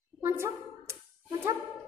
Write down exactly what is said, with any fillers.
One tap, one tap.